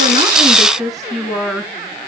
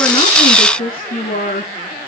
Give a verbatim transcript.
So not ambitious, you are